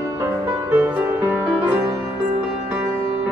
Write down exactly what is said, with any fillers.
(no speech)